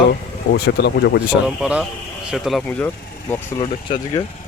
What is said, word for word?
ও শীতলা পুজো position পরম্পরা শীতলা পুজোর box load হচ্ছে আজকে।